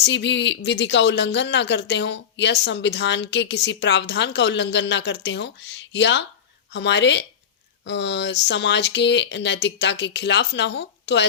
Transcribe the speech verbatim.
किसी भी विधि का उल्लंघन ना करते हों या संविधान के किसी प्रावधान का उल्लंघन ना करते हों या हमारे आ, समाज के नैतिकता के खिलाफ ना हो, तो